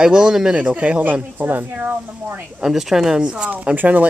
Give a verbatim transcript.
I will in a minute, okay? Hold on, hold on. In the morning. I'm just trying to, so. I'm trying to let